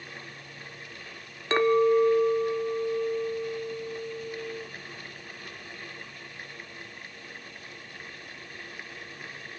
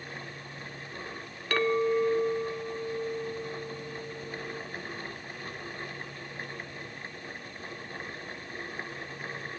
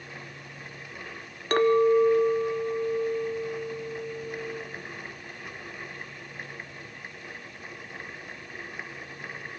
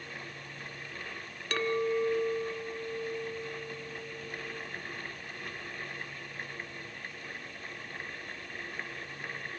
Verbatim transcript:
(no speech)